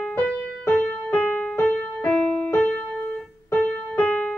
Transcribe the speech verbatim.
(no speech)